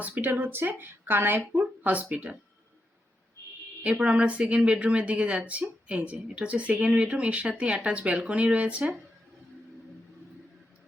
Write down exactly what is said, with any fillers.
Hospital হচ্ছে Kanaipur hospital. এরপর আমরা সেকেন্ড বেডরুমের দিকে যাচ্ছি। এই যে এটা হচ্ছে সেকেন্ড বেডরুম, এর সাথে অ্যাটাচ ব্যালকনি রয়েছে।